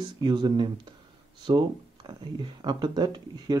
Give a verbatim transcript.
username. So uh, after that here